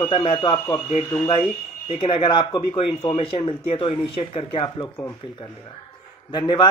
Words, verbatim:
होता है मैं तो आपको अपडेट दूंगा ही, लेकिन अगर आपको भी कोई इन्फॉर्मेशन मिलती है तो इनिशिएट करके आप लोग फॉर्म फिल कर लेना। धन्यवाद।